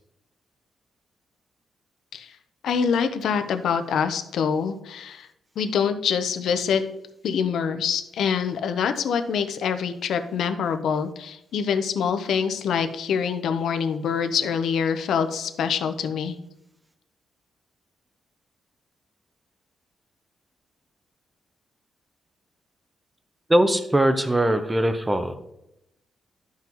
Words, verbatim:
I like that about us, though. We don't just visit, we immerse. And that's what makes every trip memorable. Even small things like hearing the morning birds earlier felt special to me. Those birds were beautiful.